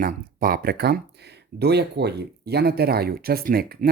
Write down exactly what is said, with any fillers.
паприка, до якої я натираю часник на